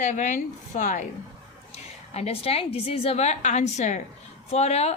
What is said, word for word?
seven five. Understand? This is our answer for a